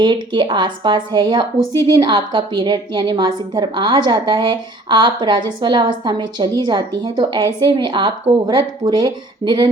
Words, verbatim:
date के आसपास है या उसी दिन आपका पीरियड यानी मासिक धर्म आ जाता है, आप राजस्वला अवस्था में चली जाती हैं, तो ऐसे में आपको व्रत पूरे निरंतर